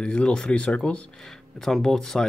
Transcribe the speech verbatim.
These little three circles, it's on both sides.